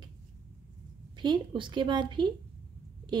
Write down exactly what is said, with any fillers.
फिर उसके बाद भी